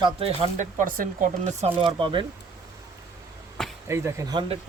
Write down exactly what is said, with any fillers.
সাথে hundred percent কটনের সালোয়ার পাবেন। এই দেখেন হান্ড্রেড